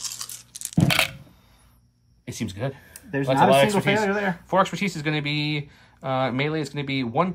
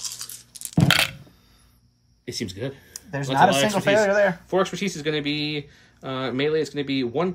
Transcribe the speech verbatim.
It seems good. There's That's not a, a single failure there. For expertise is going to be, uh, melee is going to be one